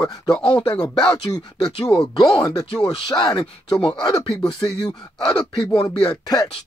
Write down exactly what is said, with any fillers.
But the only thing about you, that you are glowing, that you are shining. So when other people see you, other people want to be attached